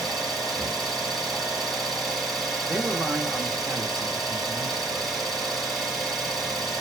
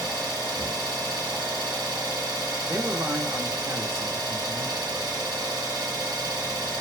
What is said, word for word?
They rely on the parrots of the continent.